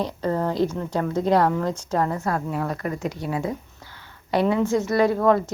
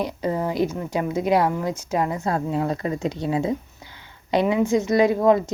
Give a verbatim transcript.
ഇരുന്നൂറ്റമ്പത് ഗ്രാം വെച്ചിട്ടാണ് സാധനങ്ങളൊക്കെ എടുത്തിരിക്കുന്നത്. അതിനനുസരിച്ചുള്ളൊരു ക്വാളിറ്റി